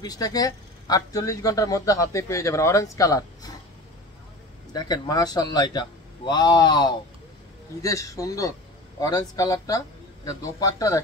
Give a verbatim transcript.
পিসটাকে আটচল্লিশ ঘন্টার মধ্যে হাতে পেয়ে যাবেন। অরেঞ্জ কালার দেখেন, মাশাআল্লাহ, এটা ওয়াও, কি যে সুন্দর অরেঞ্জ কালারটা। দোপাট্টা